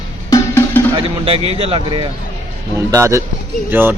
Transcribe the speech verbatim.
ਅੱਜ ਮੁੰਡਾ ਕਿਹੋ ਜਿਹਾ ਲੱਗ ਰਿਹਾ? ਮੁੰਡਾ ਅੱਜ ਜੋ